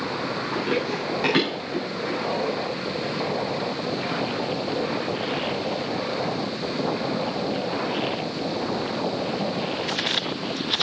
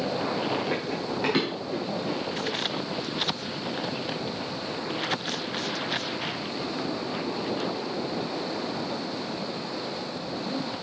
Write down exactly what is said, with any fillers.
(no speech)